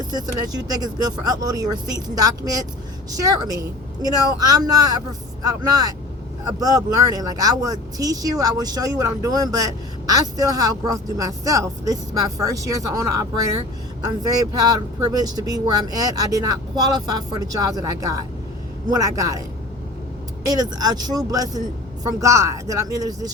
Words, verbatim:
system that you think is good for uploading your receipts and documents, share it with me. You know, I'm not a, I'm not above learning. Like, I will teach you, I will show you what I'm doing, but I still have growth through myself. This is my first year as an owner operator. I'm very proud and privileged to be where I'm at. I did not qualify for the job that I got when I got it. It is a true blessing from God that I'm in this